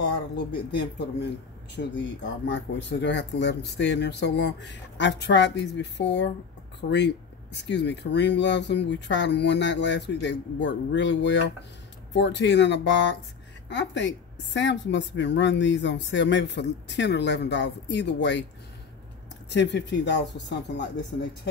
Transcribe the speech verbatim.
out a little bit, then put them into the uh, microwave, so you don't have to let them stay in there so long. I've tried these before. Kareem, excuse me, Kareem loves them. We tried them one night last week. They worked really well. fourteen in a box. And I think Sam's must have been running these on sale, maybe for ten or eleven dollars. Either way, ten, fifteen dollars for something like this, and they take